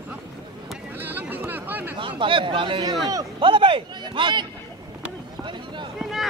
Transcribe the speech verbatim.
Bola, bola, bola, bola, bola,